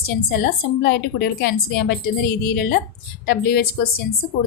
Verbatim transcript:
questions അല്ല, സിമ്പിളായിട്ട് കുട്ടികൾക്ക് ആൻസർ ചെയ്യാൻ പറ്റുന്ന രീതിയിലുള്ള ഡബ്ല്യു എച്ച് ക്വസ്റ്റ്യൻസ്